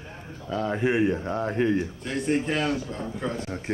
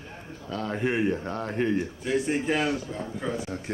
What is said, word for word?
I hear you. I hear you. J C Cams, I'm crushing. Okay.